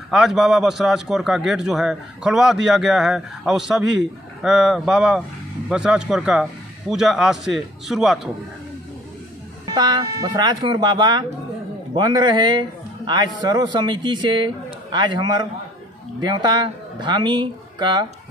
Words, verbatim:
आज बाबा बसराज कौर का गेट जो है खुलवा दिया गया है और सभी बाबा बसराज कौर का पूजा आज से शुरुआत हो गई। बसराज कौर बाबा बंद रहे, आज सर्व समिति से आज हमार देवता धामी का